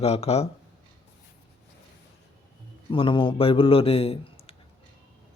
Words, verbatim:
గాక. మనము బైబిల్లోని